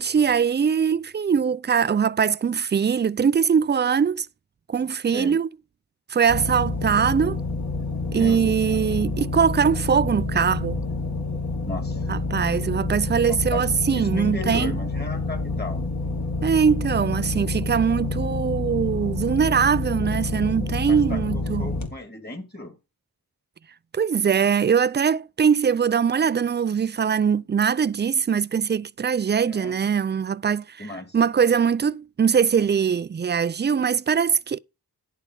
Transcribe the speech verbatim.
E aí, enfim, o, ca- o rapaz com filho, trinta e cinco anos, com Hum. filho, foi assaltado Hum. e, e colocaram fogo no carro. Nossa. Rapaz, o rapaz faleceu Nossa, assim, isso no não interior, tem. imagina na capital. É, então, assim, fica muito vulnerável, né? Você não tem Mas tacou muito. fogo com ele dentro? Pois é, eu até pensei, vou dar uma olhada, não ouvi falar n- nada disso, mas pensei que tragédia, É, né? Um rapaz, demais. uma coisa muito, não sei se ele reagiu, mas parece que